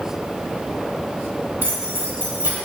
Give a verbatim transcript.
(no speech)